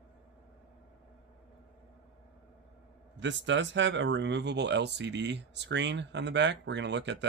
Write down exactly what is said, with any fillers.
This does have a removable L C D screen on the back. We're going to look at that